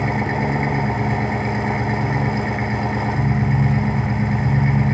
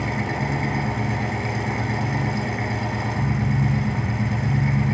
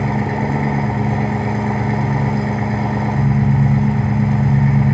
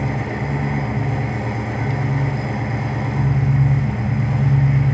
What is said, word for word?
(no speech)